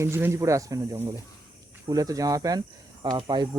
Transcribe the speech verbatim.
গেঞ্জি গেঞ্জি পরে আসবেন না জঙ্গলে, ফুলে তো জামা প্যান্ট পায়ে